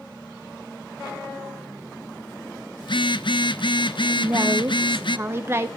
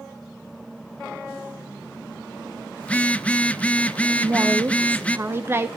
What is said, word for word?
Now, shall we try